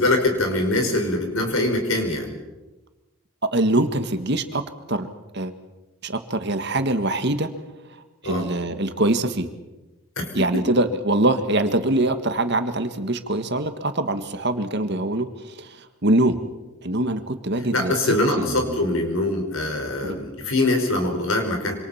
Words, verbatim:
بالك أنت من الناس اللي بتنام في أي مكان يعني. آه، النوم كان في الجيش أكتر آآ مش أكتر، هي الحاجة الوحيدة ال آه. الكويسة فيه. يعني تقدر والله يعني أنت هتقول لي إيه أكتر حاجة عدّت عليك في الجيش كويسة؟ هاقول لك آه طبعًا الصحاب اللي كانوا بيهوّنوا والنوم. النوم أنا كنت باجد لأ، بس اللي أنا ال قصدته من النوم إمم. آآ في ناس لمّا بتغيّر مكانها